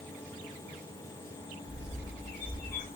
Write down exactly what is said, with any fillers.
(no speech)